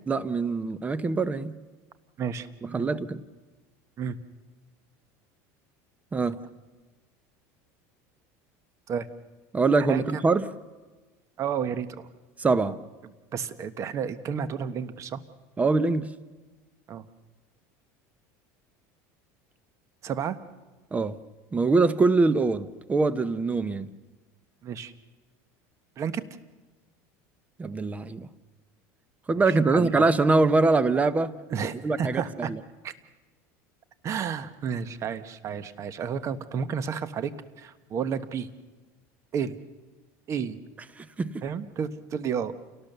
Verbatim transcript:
لا، من اماكن بره يعني، ماشي. محلات وكده. مم. اه. طيب. اقول لك هم كام حاجة. حرف؟ اه يا ريت اه. سبعة. بس احنا الكلمة هتقولها بالانجلش صح؟ اه، بالانجلش. اه. سبعة. اه، موجودة في كل الاوض، اوض النوم يعني. ماشي. بلانكت. يا ابن اللعيبة، خد بالك ماشي انت بتضحك عليا حبيبي. عشان انا اول مرة العب اللعبة، بجيب لك حاجات سهلة. ماشي، عايش عايش عايش. انا كنت كنت ممكن اسخف عليك واقول لك بي ال اي، فاهم؟ تقول لي اه.